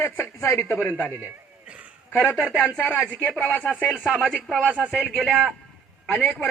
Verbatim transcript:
साहेब इथपर्यंत आलेले आहेत। खरं तर त्यांचा राजकीय प्रवास असेल, सामाजिक प्रवास असेल, गेल्या अनेक